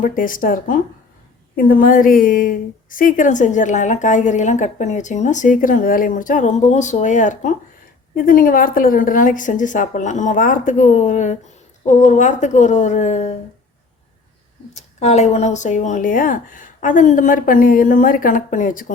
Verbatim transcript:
ரொம்ப டேஸ்ட்டாக இருக்கும். இந்த மாதிரி சீக்கிரம் செஞ்சிடலாம். எல்லாம் காய்கறியெல்லாம் கட் பண்ணி வச்சிங்கன்னா சீக்கிரம் அந்த வேலையை முடித்தா ரொம்பவும் சுவையாக இருக்கும். இது நீங்கள் வாரத்தில் ரெண்டு நாளைக்கு செஞ்சு சாப்பிட்லாம். நம்ம வாரத்துக்கு ஒரு ஒவ்வொரு வாரத்துக்கு ஒரு ஒரு காலை உணவு செய்வோம் இல்லையா, அது இந்த மாதிரி பண்ணி இந்த மாதிரி கணக்கு பண்ணி வச்சுக்கோங்க.